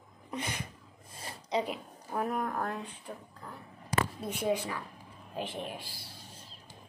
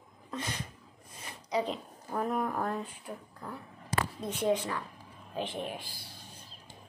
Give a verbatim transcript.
Okay, one more orange to come. Be serious now. Very serious.